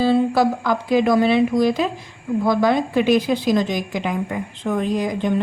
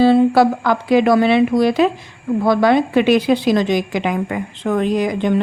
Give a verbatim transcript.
कब आपके डोमिनेंट हुए थे, बहुत बार क्रिटेशियस सीनोजोइक के टाइम पे। सो so, ये जमुना